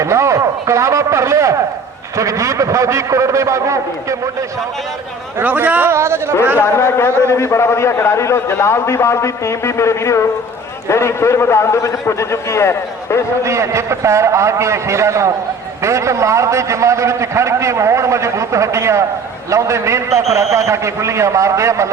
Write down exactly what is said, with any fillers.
लो कलावा भर लिया जगजीत फौजी कुरड़ दे वांगू कि मुंडे शाम रुक जा जाना कहते ने भी बड़ा वधिया खिडारी लो जलाल दी बाल दी टीम भी मेरे वीरो ਜਿਹੜੀ खेल मैदान ਦੇ ਵਿੱਚ ਪੁੱਜ ਚੁੱਕੀ ਹੈ ਇਸ ਦੀ ਜਿੱਤ ਪੈਰ ਆ ਕੇ ਅਖੀਰਾਂ ਨੂੰ ਬੇਤਮਾਰ ਦੇ ਜਿੰਮਾਂ ਦੇ ਵਿੱਚ ਖੜ ਕੇ ਹੋਣ ਮਜ਼ਬੂਤ ਹੱਡੀਆਂ ਲਾਉਂਦੇ ਮਿਹਨਤਾਂ ਖੁਰਾਕਾਂ ਖਾ ਕੇ ਖੁੱਲੀਆਂ ਮਾਰਦੇ ਆ।